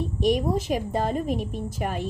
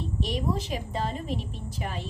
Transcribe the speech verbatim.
ఏవో శబ్దాలు వినిపించాయి.